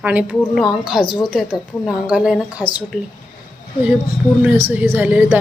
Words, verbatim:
आणि पूर्ण अंग खाजवत येतं, पूर्ण अंगाला आहे ना खाज सुटली, म्हणजे पूर्ण असं हे झालेलं